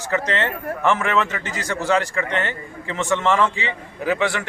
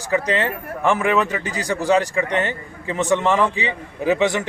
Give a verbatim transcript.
करते हैं। हम रेवंत रेड्डी जी से गुजारिश करते हैं कि मुसलमानों की रिप्रेजेंटेशन